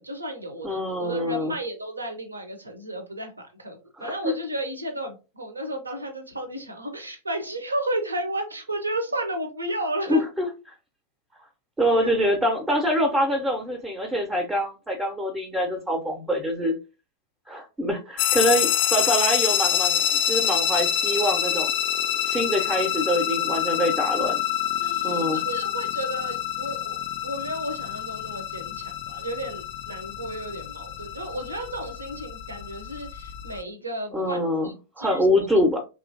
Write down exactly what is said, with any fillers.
就算有我的我的人哦，脉也都在另外一个城市，而不在法兰克福。反正我就觉得一切都很迷惑，那时候当下就超级想要买机票回台湾，我觉得算了，我不要了。对，我就觉得当当下如果发生这种事情，而且才刚才刚落地，应该是超崩溃，就是不可能本本来有满满就是满怀希望那种新的开始，都已经完全被打乱。嗯，就嗯，是会觉得我我我没有我想象中那么坚强吧，有点难过又有点矛盾。就我觉得这种心情感觉是每一个不管是嗯，很无助吧。